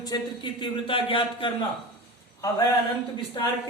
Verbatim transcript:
क्षेत्र की तीव्रता ज्ञात करना, अभय अनंत विस्तार